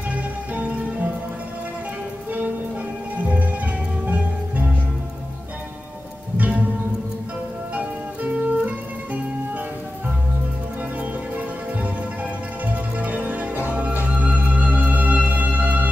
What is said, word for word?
(no speech)